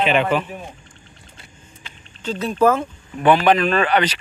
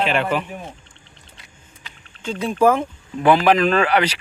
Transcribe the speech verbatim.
রাখো। বম বানানোর আবিষ্কার